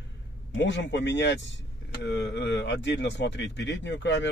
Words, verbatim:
Можем поменять, отдельно смотреть переднюю камеру.